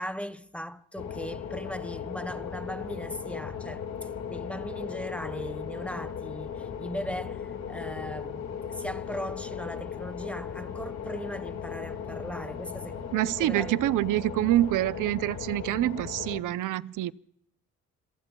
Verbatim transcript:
il fatto che prima di una, una bambina sia, cioè i bambini in generale, i neonati, i bebè, eh, si approccino alla tecnologia ancora prima di imparare a parlare. Questa Ma sì, secondo me perché poi vuol dire che comunque la prima interazione che hanno è passiva e non attiva.